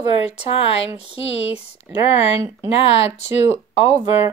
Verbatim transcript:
Over time, he learned not to over